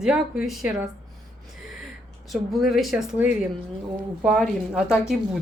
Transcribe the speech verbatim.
Дякую ще раз, щоб були ви щасливі у парі, а так і буде.